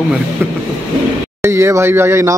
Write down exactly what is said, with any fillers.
ये भाई भी आ गया, नाम